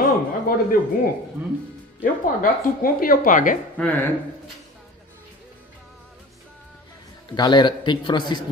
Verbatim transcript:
Não, agora deu bom. Hum? Eu pagar, tu compra e eu pago, é? É. Galera, tem que Francisco